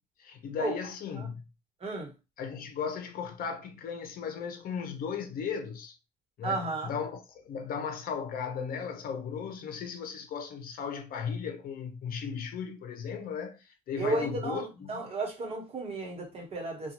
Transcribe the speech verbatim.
E daí, Pô, assim, hum, a gente gosta de cortar a picanha assim, mais ou menos com uns dois dedos, né? Dá aham. uma, dá uma salgada nela, sal grosso. Não sei se vocês gostam de sal de parrilha com, com chimichurri, por exemplo, né? Daí Eu vai do ainda não, gosto. não, eu acho que eu não comi ainda temperado dessa.